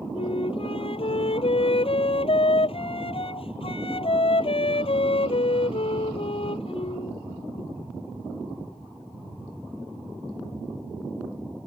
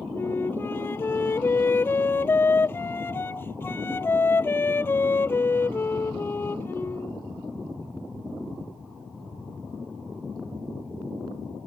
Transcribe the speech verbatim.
(no speech)